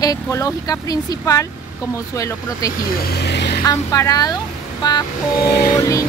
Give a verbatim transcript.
ecológica principal como suelo protegido, amparado bajo